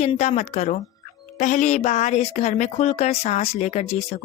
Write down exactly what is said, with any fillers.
चिंता मत करो, पहली बार इस घर में खुलकर सांस लेकर जी सकूं।